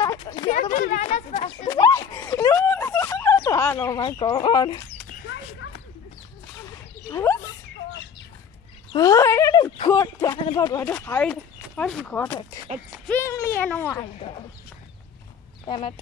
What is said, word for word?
No, das ist nicht dran. Oh mein Gott. Was? Oh, I had a good plan about where to hide. I forgot it. Extremely annoying. Damn it.